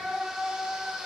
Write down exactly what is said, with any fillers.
(no speech)